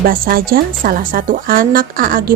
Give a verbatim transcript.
Bas saja salah satu anak A A G